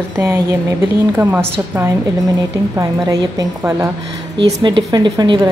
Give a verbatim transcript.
करते हैं। ये मेबेलिन का मास्टर प्राइम इल्यूमिनेटिंग प्राइमर है, ये पिंक वाला। ये इसमें डिफरेंट डिफरेंट